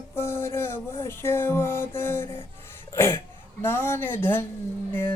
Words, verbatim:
ಪರವಶವಾದರೆ ನಾನೇ ಧನ್ಯ.